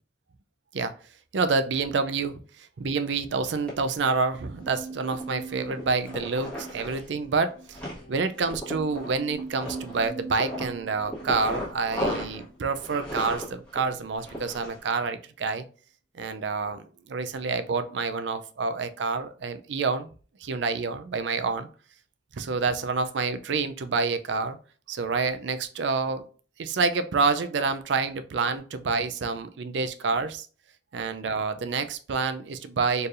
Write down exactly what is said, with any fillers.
Yeah, you know the B M W, B M W thousand thousand R R. That's one of my favorite bike. The looks, everything. But when it comes to when it comes to buy the bike and uh, car, I prefer cars. The cars the most because I'm a car addicted guy. And um, recently I bought my one of uh, a car, an Eon, Hyundai Eon by my own. So that's one of my dream to buy a car. So right next, uh, it's like a project that I'm trying to plan to buy some vintage cars, and uh, the next plan is to buy a